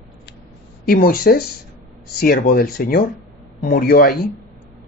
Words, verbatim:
Y Moisés, siervo del Señor, murió ahí,